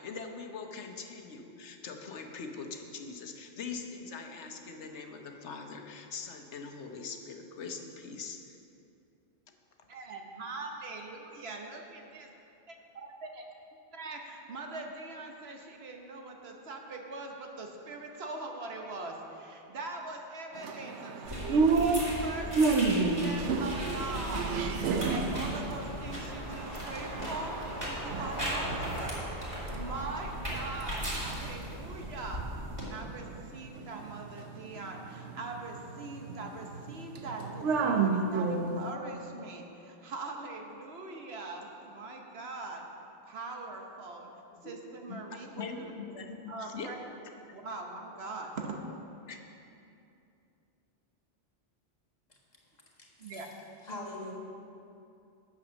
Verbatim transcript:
and that we will continue to point people to Jesus. These things I ask in the name of the Father, Son, and Holy Spirit. Grace and peace. And hallelujah. Look at this. Mother Dion said she didn't know what the topic was, but the Spirit told her what it was. That was evidence of mercy and of God. My God, hallelujah. I received that, Mother Dion. I received, I received that. That encouraged me. Hallelujah. My God. Powerful. Sister Marie. Uh, yeah. Wow, my God. Yeah. Hallelujah.